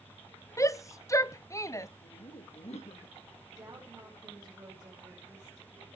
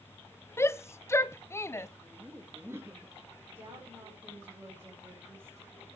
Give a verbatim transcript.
Mister Penis. Doubt how things worked at your Easter.